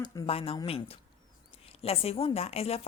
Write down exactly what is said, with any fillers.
van a aumento. La segunda es la